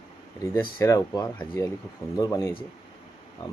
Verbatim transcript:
হৃদের সেরা উপহার। হাজি আলী খুব সুন্দর বানিয়েছে।